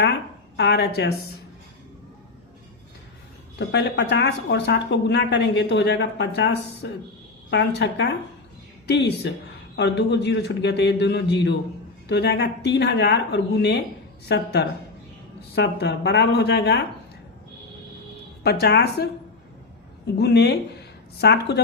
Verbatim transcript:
R H S. तो पहले पचास और साठ को गुना करेंगे तो हो जाएगा पचास, पाँच छक्का तीस और दो को जीरो छूट गया तो ये दोनों जीरो, तो हो जाएगा तीन हजार और गुने सत्तर, सत्तर बराबर हो जाएगा पचास गुने साठ को जब